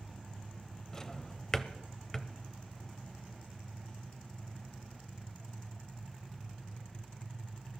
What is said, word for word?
(no speech)